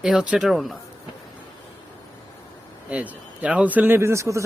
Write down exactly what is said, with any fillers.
এই হচ্ছে এটার ওড়না। এই যে যারা হোলসেল নিয়ে বিজনেস করতে